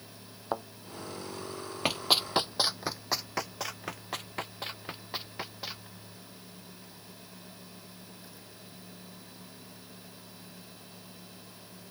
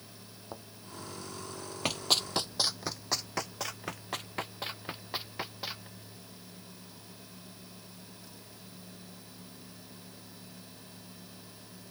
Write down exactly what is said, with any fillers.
(no speech)